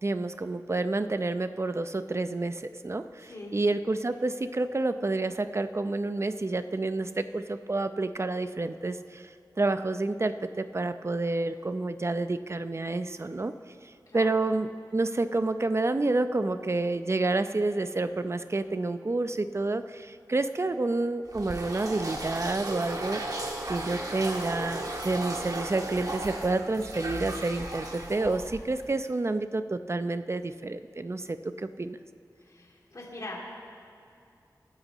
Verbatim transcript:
digamos, como poder mantenerme por dos o tres meses, ¿no? Sí. Y el curso, pues sí creo que lo podría sacar como en un mes y ya teniendo este curso puedo aplicar a diferentes trabajos de intérprete para poder como ya dedicarme a eso, ¿no? Pero no sé, como que me da miedo como que llegar así desde cero, por más que tenga un curso y todo. ¿Crees que algún, como alguna habilidad o algo que yo tenga de mi servicio al cliente se pueda transferir a ser intérprete? ¿O sí crees que es un ámbito totalmente diferente? No sé, ¿tú qué opinas? Pues mira,